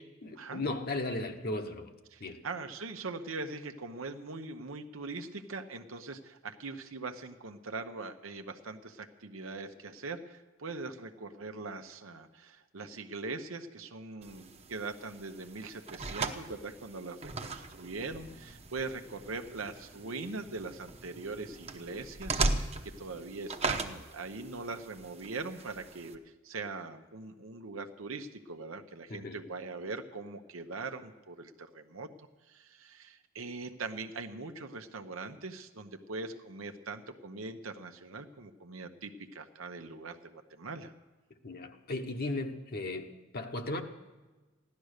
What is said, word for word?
Ajá. No, dale, dale, dale, luego te pregunto, dime. Ah, sí, solo te iba a decir que como es muy, muy turística, entonces aquí sí vas a encontrar ba- eh, bastantes actividades que hacer. Puedes recorrer las, ah, las iglesias que son, que datan desde mil setecientos, ¿verdad? Cuando las reconstruyeron. Puedes recorrer las ruinas de las anteriores iglesias que todavía están ahí, no las removieron para que sea un, un lugar turístico, ¿verdad? Que la gente Ujú. vaya a ver cómo quedaron por el terremoto. Eh, también hay muchos restaurantes donde puedes comer tanto comida internacional como comida típica acá del lugar de Guatemala. Ya. Oye, y dime, eh, pa- Guatemala